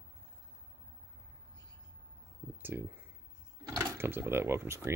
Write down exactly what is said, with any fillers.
Let's see. Comes up with that welcome screen.